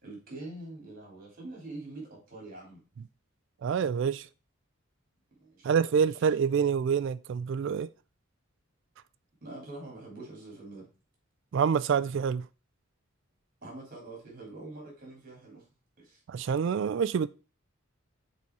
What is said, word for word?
الكين يا لهوي، الفيلم ده فيه ايه كمية أبطال يا عم. اه يا باشا. مش عارف ايه عارف. الفرق بيني وبينك؟ كان بيقول له ايه؟ لا بصراحة ما بحبوش أساس الفيلم ده. محمد سعد فيه حلو. محمد سعد اه فيه حلو، أول مرة يتكلم فيها حلو. عشان ماشي